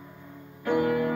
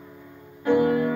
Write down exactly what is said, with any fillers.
(no speech)